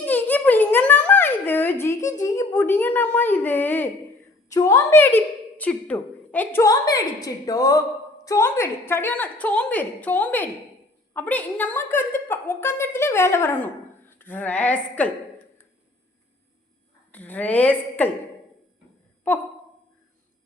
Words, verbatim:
జిగి పుల్లింగనామా ఇది జిగి జిగి పుడింగనామా ఇది చోంబేడి చిట్టు ఏ చోంబేడి చిట్టు சோம்பேறி சரியான சோம்பேறி சோம்பேறி அப்படி நமக்கு வந்து உட்காந்த இடத்துல வேலை வரணும் ரேஸ்கல் ரேஸ்கல் போ